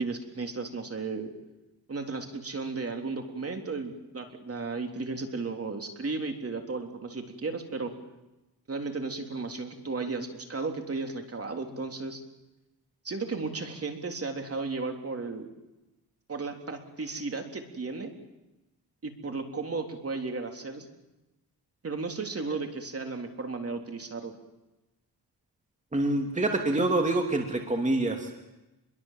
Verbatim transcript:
y necesitas, no sé, una transcripción de algún documento, y la, la inteligencia te lo escribe y te da toda la información que quieras, pero realmente no es información que tú hayas buscado, que tú hayas recabado. Entonces, siento que mucha gente se ha dejado llevar por el, por la practicidad que tiene y por lo cómodo que puede llegar a ser, pero no estoy seguro de que sea la mejor manera de utilizarlo. Mm, Fíjate que yo lo digo que entre comillas.